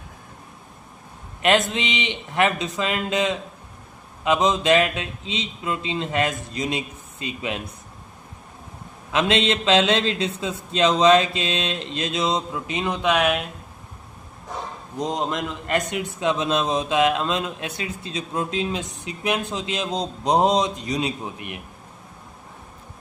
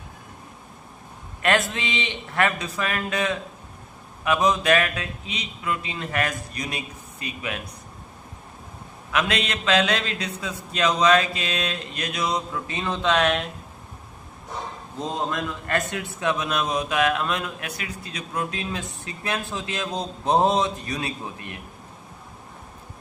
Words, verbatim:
As we have defined uh, above that each protein has unique sequence. हमने ये पहले भी डिस्कस किया हुआ है कि ये जो प्रोटीन होता है वो अमीनो एसिड्स का बना हुआ होता है। अमीनो एसिड्स की जो प्रोटीन में सीक्वेंस होती है वो बहुत यूनिक होती है।